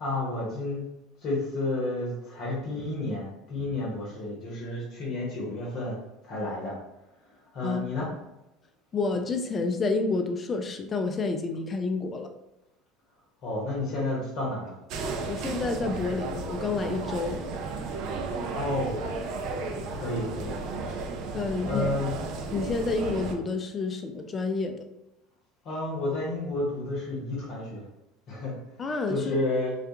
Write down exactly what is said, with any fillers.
啊，我今这次才第一年，第一年博士，也就是去年九月份才来的。呃，你呢？我之前是在英国读硕士，但我现在已经离开英国了。哦，那你现在是到哪了？我现在在柏林，我刚来一周。哦，可以嗯，可以。呃，你你现在在英国读的是什么专业的？啊，我在英国读的是遗传学，啊，就是是